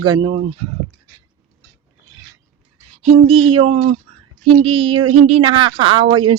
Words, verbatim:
Ganun. Hindi yung hindi hindi nakakaawa yun